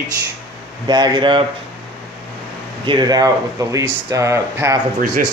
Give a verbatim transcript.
bag it up, get it out with the least uh, path of resistance.